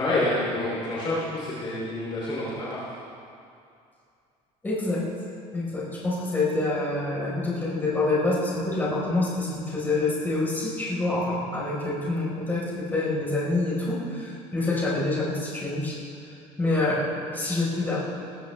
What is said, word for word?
Pareil, dans ton choc, du coup, c'était l'inondation dans ton appart. Exact, exact. Je pense que ça a été, heu, la goutte qui a fait déborder le vase parce qu'en fait, l'appartement, c'était ce qui me faisait rester aussi, tu vois? Enfin, avec, heu, tout mon contexte, le fait mes amis et tout, le fait que j'avais déjà constitué une vie. Mais, heu, si j'étais d'a